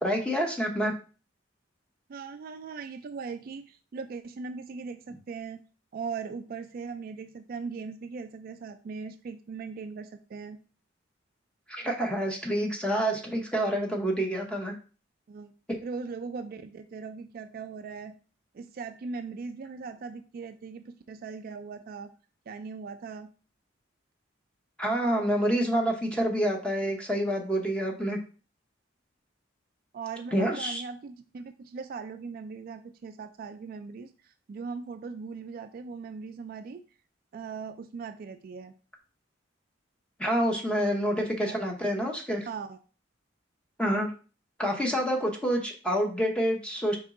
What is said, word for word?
Try किया snap map? हाँ हाँ हाँ, ये तो हुआ है कि लोकेशन हम किसी की देख सकते हैं, और ऊपर से हम ये देख सकते हैं, हम गेम्स भी खेल सकते हैं साथ में, स्ट्रिक्स भी मेंटेन कर सकते हैं। स्ट्रीक्स, हाँ स्ट्रीक्स के बारे में तो भूल ही गया था मैं। हाँ, रोज लोगों को अपडेट देते रहो कि क्या क्या हो रहा है। इससे आपकी मेमोरीज भी हमें साथ साथ दिखती रहती है कि पिछले साल क्या हुआ था, क्या नहीं हुआ था। हाँ मेमोरीज वाला फीचर भी आता है, एक सही बात बोली है आपने। और मतलब यार पुरानी आपकी जितने भी पिछले सालों की मेमोरीज है, आपके छह सात साल की मेमोरीज, जो हम फोटोज भूल भी जाते हैं, वो मेमोरीज हमारी आ, उसमें आती रहती है। हाँ, उसमें नोटिफिकेशन आते हैं ना उसके। हाँ। हाँ, काफी ज्यादा कुछ कुछ आउटडेटेड